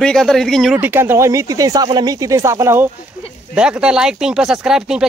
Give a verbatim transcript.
टुई का अंदर हिदगी न्यूरो टिक का अंदर हो मी तीते साप ना मी तीते साप ना हो दया करते लाइक तीन पे सब्सक्राइब तीन पे